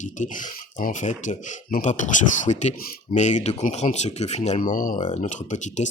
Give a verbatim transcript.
en fait, non pas pour se fouetter, mais de comprendre ce que finalement euh, notre petitesse